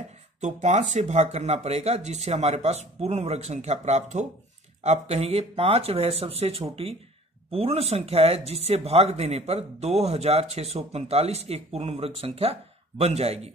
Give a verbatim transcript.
तो पांच से भाग करना पड़ेगा जिससे हमारे पास पूर्ण वर्ग संख्या प्राप्त हो। आप कहेंगे पांच वह सबसे छोटी पूर्ण संख्या है जिससे भाग देने पर दो हजार छह सौ पैंतालीस एक पूर्ण वर्ग संख्या बन जाएगी।